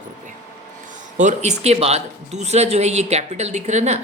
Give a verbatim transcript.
रुपये। और इसके बाद दूसरा जो है ये कैपिटल दिख रहा है ना,